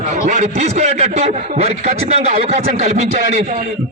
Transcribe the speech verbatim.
వారు తీసుకునేటట్టు వారికి ఖచ్చితంగా అవకాశం కల్పించాలని